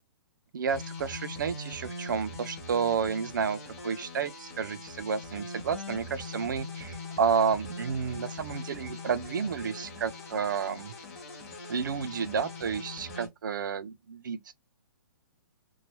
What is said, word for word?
Я соглашусь, знаете, еще в чем? То, что, я не знаю, вот как вы считаете, скажите, согласны или не согласны. Мне кажется, мы а, м, на самом деле не продвинулись как а, люди, да, то есть как э, вид.